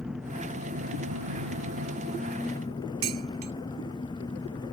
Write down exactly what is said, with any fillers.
(no speech)